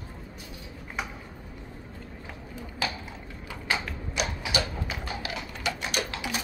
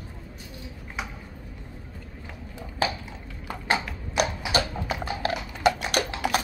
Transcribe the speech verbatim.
(no speech)